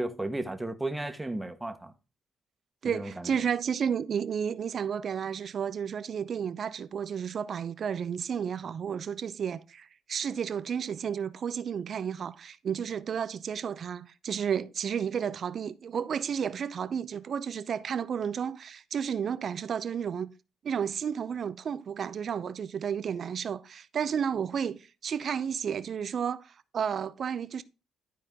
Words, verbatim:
回避它，就是不应该去美化它，就这对，种感觉。就是说，其实你你你你想给我表达的是说，就是说这些电影它只不过就是说把一个人性也好，或者说这些世界这个真实性，就是剖析给你看也好，你就是都要去接受它，就是其实一味的逃避，我我其实也不是逃避，只不过就是在看的过程中，就是你能感受到就是那种那种心疼或者那种痛苦感，就让我就觉得有点难受。但是呢，我会去看一些，就是说呃，关于就是